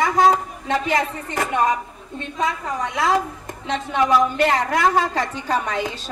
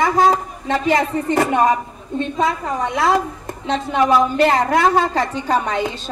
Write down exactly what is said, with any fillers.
raha na pia sisi tunawapa our love na tunawaombea raha katika maisha.